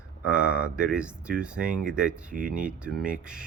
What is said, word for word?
uh, there is two things that you need to make